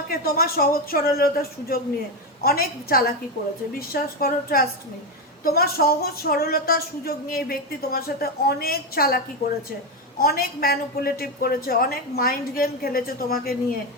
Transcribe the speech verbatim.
তোমার সহজ সরলতার সুযোগ নিয়ে অনেক চালাকি করেছে, বিশ্বাস করো, ট্রাস্ট মি। তোমার সহজ সরলতার সুযোগ নিয়ে এই ব্যক্তি তোমার সাথে অনেক চালাকি করেছে, অনেক ম্যানিপুলেটিভ করেছে, অনেক মাইন্ড গেম খেলেছে তোমাকে নিয়ে।